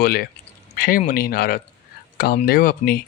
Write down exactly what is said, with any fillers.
बोले, हे मुनि नारद, कामदेव अपनी